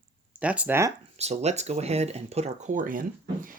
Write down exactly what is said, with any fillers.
that's that. So let's go ahead and put our core in.